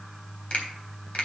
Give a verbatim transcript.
(no speech)